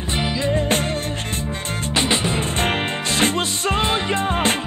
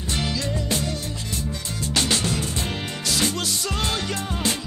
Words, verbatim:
Yeah. She was so young,